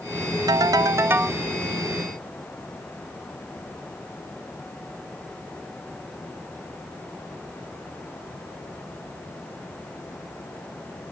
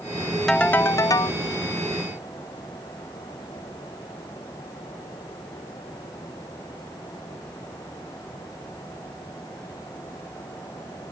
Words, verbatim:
(no speech)